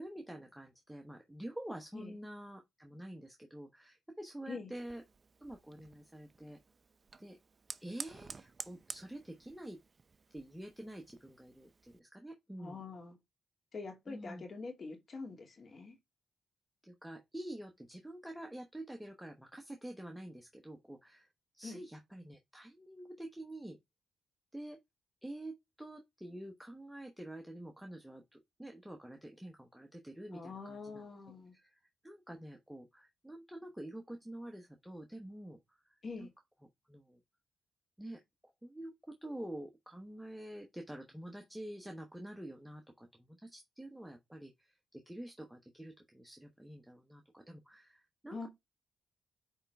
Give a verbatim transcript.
冬みたいな感じで、まあ、量はそんええ、なでもないんですけど、やっぱりそうやっええ、てうまくお願いされて、で、ええ、おそれできないって言えてない自分がいるっていうんですかね。うん。ああ、じゃ、やっといてあうん。げるねって言っちゃうんですね。っていうか、いいよって自分からやっといてあげるから任せてではないんですけど、こう、ついええ、やっぱりね、タイミング的に、で、えーっとっていう考えてる間にも彼女はどね、ドアからで玄関から出てるあみたいな感じなので、あ、なんかね、こう、なんとなく居心地の悪さと、でも、なんええ、かこう、あの、ね、こういうことを考えてたら友達じゃなくなるよなとか、友達っていうのはやっぱりできる人ができる時にすればいいんだろうなとか、でも、なんかあ、